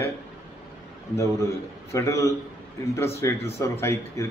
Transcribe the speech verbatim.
இந்த ஒரு federal interest rate reserve hike